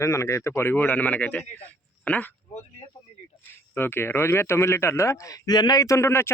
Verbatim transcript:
మనకైతే పొడిగి కూడా అండి మనకైతే అన్నా ఓకే రోజు మీద తొమ్మిది లీటర్లు ఇది ఎన్న అవుతుంటుండొచ్చు